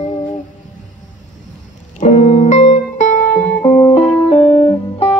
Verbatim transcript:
(no speech)